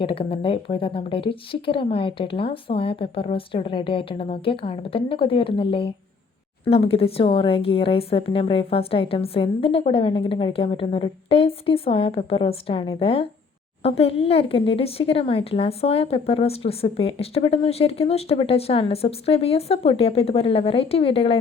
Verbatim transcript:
എടുക്കുന്നുണ്ട്. ഇപ്പോഴത്തെ നമ്മുടെ രുചികരമായിട്ടുള്ള സോയ പെപ്പർ റോസ്റ്റ് ഇവിടെ റെഡി ആയിട്ടുണ്ട്. നോക്കിയാൽ കാണുമ്പോൾ തന്നെ കൊതി വരുന്നില്ലേ? നമുക്കിത് ചോറ്, ഗീ റൈസ്, പിന്നെ ബ്രേക്ക്ഫാസ്റ്റ് ഐറ്റംസ് എന്തിൻ്റെ കൂടെ വേണമെങ്കിലും കഴിക്കാൻ പറ്റുന്ന ഒരു ടേസ്റ്റി സോയ പെപ്പർ റോസ്റ്റാണിത്. അപ്പോൾ എല്ലാവർക്കും എൻ്റെ രുചികരമായിട്ടുള്ള സോയ പെപ്പർ റോസ്റ്റ് റെസിപ്പി ഇഷ്ടപ്പെട്ടെന്ന് വിചാരിക്കുന്നു. ഇഷ്ടപ്പെട്ട ചാനൽ സബ്സ്ക്രൈബ് ചെയ്യുക, സപ്പോർട്ട് ചെയ്യുക. അപ്പോൾ ഇതുപോലുള്ള വെറൈറ്റി വീഡിയോകളെ